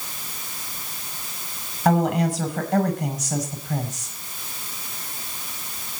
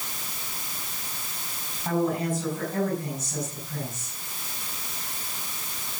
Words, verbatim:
I will answer for everything, says the prince.